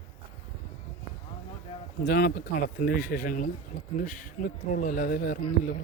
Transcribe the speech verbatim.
ഇതാണ് ഇപ്പോൾ കളത്തിൻ്റെ വിശേഷങ്ങൾ. കളത്തിൻ്റെ വിശേഷങ്ങൾ ഇത്ര ഉള്ളൂ, അല്ലാതെ വേറെ ഒന്നുമില്ല.